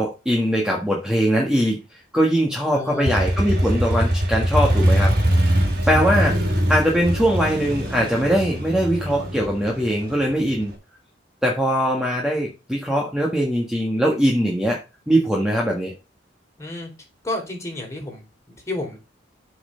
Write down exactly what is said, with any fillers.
อินไปกับบทเพลงนั้นอีกก็ยิ่งชอบเข้าไปใหญ่ก็มีผลต่อการการชอบถูกไหมครับแปลว่าอาจจะเป็นช่วงวัยนึงอาจจะไม่ได้ไม่ได้วิเคราะห์เกี่ยวกับเนื้อเพลงก็เลยไม่อินแต่พอมาได้วิเคราะห์เนื้อเพลงจริงๆแล้วอินอย่างเงี้ยมีผลไหมครับแบบนี้อืมก็จริงๆอย่างที่ผมที่ผม